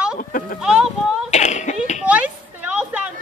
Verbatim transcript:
All wolves, these boys, they all sound